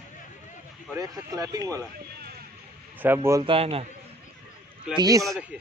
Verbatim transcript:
और एक से क्लैपिंग वाला सब बोलता है ना। क्लैपिंग वाला देखिए।